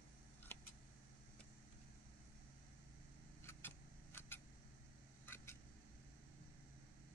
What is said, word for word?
(no speech)